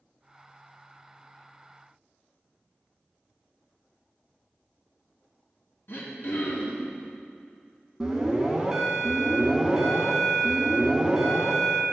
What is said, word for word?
(no speech)